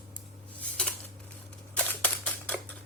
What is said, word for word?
(no speech)